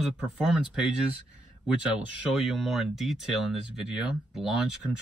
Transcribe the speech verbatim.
The performance pages, which I will show you more in detail in this video. Launch control.